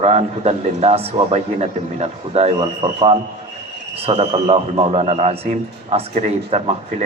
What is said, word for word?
Quran hudan linnas wa bayyinatin minal huda'i wal furqan। সাদাকাল্লাহুল মাওলানাল আযীম। আজকের এই ইফতার মাহফিলে